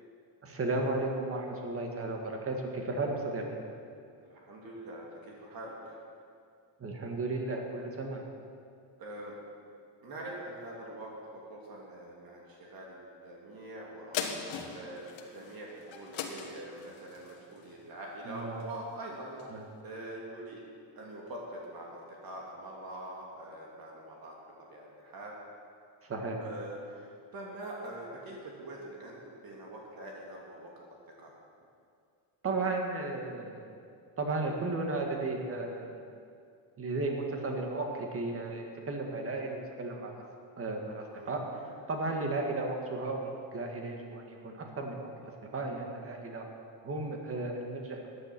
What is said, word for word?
السلام عليكم ورحمة الله تعالى وبركاته، كيف حالك صديقي؟ الحمد لله، أنت كيف حالك؟ الحمد لله كله تمام. آه، نعرف أن هذا الوقت خصوصا مع انشغال الجميع والجميع يقول مثلا مسؤولية العائلة نعم، وأيضا نعم، آه، يريد أن يفضفض مع أصدقاء مرة آه، بعد مرات بطبيعة الحال. صحيح. آه، فما آه، فكيف توازن أنت بين وقت العائلة ووقت الأصدقاء؟ طبعًا آه، طبعًا كلنا لديه لديه منتصف من الوقت لكي يتكلم مع العائلة ويتكلم مع الأص آآ مع الأصدقاء. صحيح نعم طبعًا للعائلة وقتها، ووقت العائلة يجب أن يكون أكثر من وقت الأصدقاء، لأن العائلة هم آآ الملجأ